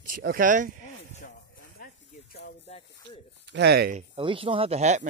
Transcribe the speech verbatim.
Okay? Hey, at least you don't have the hat, man.